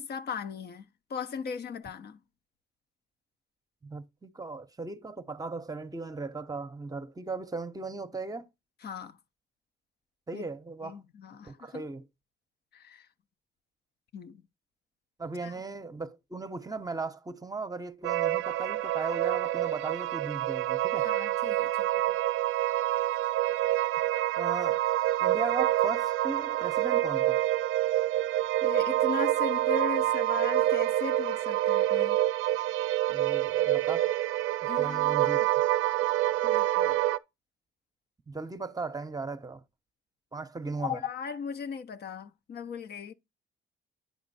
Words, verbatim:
हिस्सा पानी है? परसेंटेज में बताना। धरती का, शरीर का तो पता था सेवेंटी वन रहता था, धरती का भी सेवेंटी वन ही होता है क्या? हाँ। सही है, वाह, तुक्का हाँ। सही है। हम्म, अभी चल। यानी बस तूने पूछी ना, मैं लास्ट पूछूंगा, अगर ये तूने नहीं बताई तो टाई हो जाएगा, अगर तूने बता दिया तो जीत जाएगी, ठीक है? हाँ ठीक है ठीक है। अ, इंडिया का फर्स्ट प्रेसिडेंट कौन था? ये इतना सिंपल सवाल कैसे पूछ सकता है कोई? हम्म, बता, इतना इजी। हम्म, रुको। जल्दी बता, टाइम जा रहा है तेरा, पांच तक गिनूंगा मैं। यार मुझे नहीं पता, मैं भूल गई।